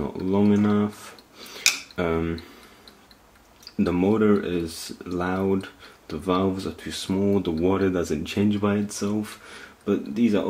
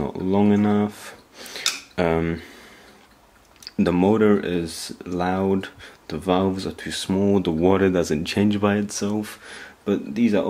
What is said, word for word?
not long enough. Um, the motor is loud, the valves are too small, the water doesn't change by itself, but these are